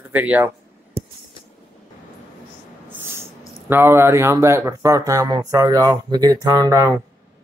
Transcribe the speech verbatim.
the video. Alrighty, I'm back, but first thing I'm gonna show y'all, we get it turned on.